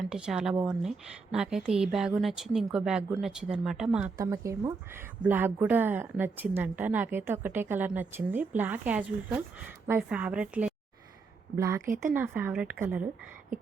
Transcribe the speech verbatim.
అంటే చాలా బాగున్నాయి. నాకైతే ఈ బ్యాగు నచ్చింది, ఇంకో బ్యాగ్ కూడా నచ్చింది అనమాట. మా అత్తమ్మకేమో బ్లాక్ కూడా నచ్చిందంట. నాకైతే ఒకటే కలర్ నచ్చింది. Black as usual my favourite. Black అయితే నా ఫేవరెట్ కలరు.